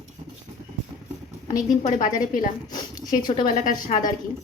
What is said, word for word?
অনেকদিন পরে বাজারে পেলাম সেই ছোটোবেলাকার স্বাদ আর কি।